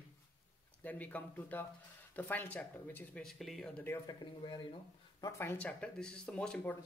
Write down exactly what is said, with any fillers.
Then we come to the the final chapter, which is basically uh, the day of reckoning, where, you know, not final chapter, this is the most important